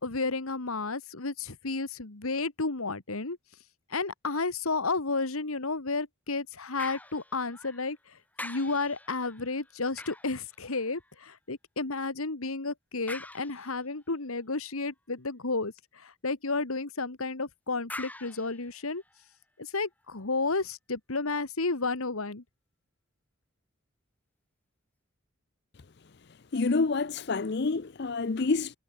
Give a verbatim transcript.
wearing a mask which feels way too modern. And I saw a version, you know, where kids had to answer like, you are average just to escape. Like, imagine being a kid and having to negotiate with the ghost, like you are doing some kind of conflict resolution. It's like ghost diplomacy one oh one. You know what's funny? Uh, these